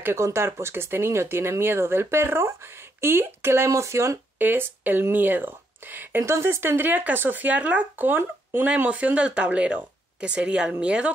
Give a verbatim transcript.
Hay que contar pues que este niño tiene miedo del perro y que la emoción es el miedo. Entonces tendría que asociarla con una emoción del tablero, que sería el miedo,